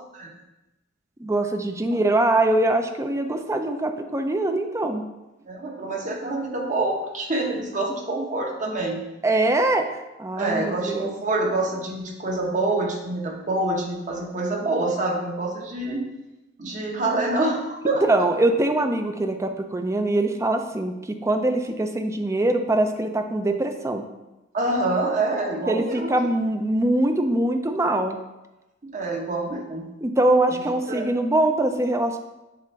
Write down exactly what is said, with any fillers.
Gosta de dinheiro. Ah, eu ia acho que eu ia gostar de um capricorniano então. É, ué, mas vai ser aquela vida boa, porque eles gostam de conforto também. É? Ai, É, meu gosta de Deus. conforto, gosta de, de coisa boa, de comida boa, de fazer coisa boa, sabe? Não gosta de, de ralé, não. Então, eu tenho um amigo que ele é capricorniano e ele fala assim, que quando ele fica sem dinheiro, parece que ele tá com depressão. Aham, é, Que igual ele fica mesmo. mu- muito, muito mal. É, igual mesmo. Então, eu acho que é um signo bom para se relacionar.